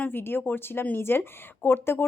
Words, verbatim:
video করছিলাম নিজের, করতে করতে